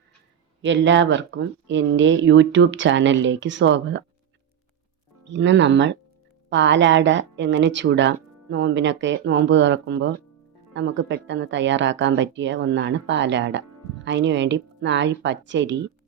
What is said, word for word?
എല്ലാവർക്കും എൻ്റെ യൂട്യൂബ് ചാനലിലേക്ക് സ്വാഗതം. ഇന്ന് നമ്മൾ പാലാട എങ്ങനെ ചൂടാം, നോമ്പിനൊക്കെ നോമ്പ് തുറക്കുമ്പോൾ നമുക്ക് പെട്ടെന്ന് തയ്യാറാക്കാൻ പറ്റിയ ഒന്നാണ് പാലാട. അതിനുവേണ്ടി നാഴി പച്ചരി,